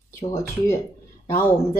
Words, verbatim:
求和区域，然后我们再